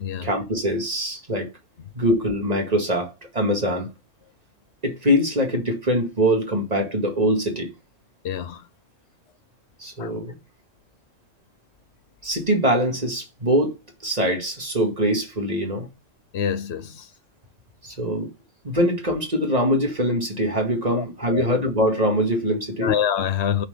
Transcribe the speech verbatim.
Yeah. campuses like Google, Microsoft, Amazon. It feels like a different world compared to the old city. Yeah. So, city balances both sides so gracefully, you know. Yes. Yes. So, when it comes to the Ramoji Film City, have you come? Have you heard about Ramoji Film Yeah, City? yeah, I have